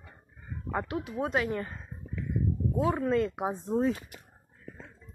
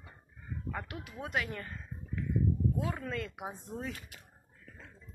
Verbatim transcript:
А тут вот они, горные козлы.